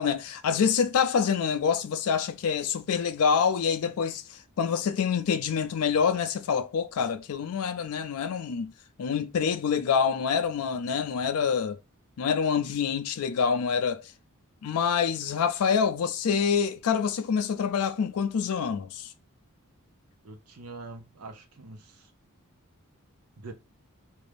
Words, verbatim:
né? Às vezes você tá fazendo um negócio e você acha que é super legal, e aí depois, quando você tem um entendimento melhor, né, você fala, pô, cara, aquilo não era, né, não era um, um emprego legal, não era uma, né, não era, não era um ambiente legal, não era. Mas, Rafael, você, cara, você começou a trabalhar com quantos anos? Eu tinha, acho que uns